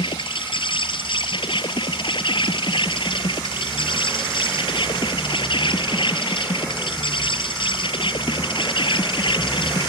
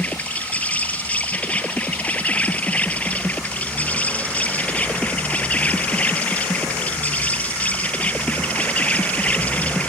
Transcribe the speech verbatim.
(no speech)